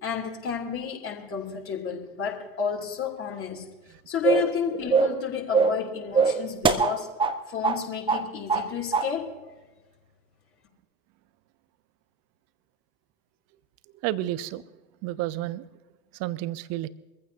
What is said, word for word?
and it can be uncomfortable but also honest. So, do you think people today avoid emotions because phones make it easy to escape? I believe so because when some things feel